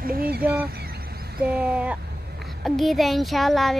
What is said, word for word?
video ते अगे ते इंशाल्लाह